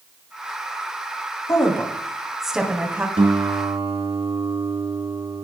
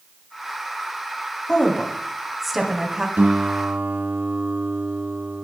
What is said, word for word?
Horrible. Step in a cup.